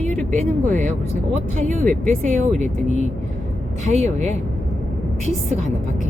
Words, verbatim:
타이어를 빼는 거예요. 그래서 어 타이어 왜 빼세요? 이랬더니 타이어에 피스가 하나 박혀